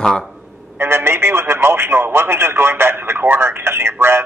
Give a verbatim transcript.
Uh-huh. And then maybe it was emotional. It wasn't just going back to the corner and catching your breath.